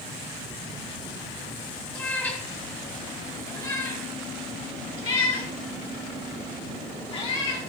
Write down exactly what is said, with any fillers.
(no speech)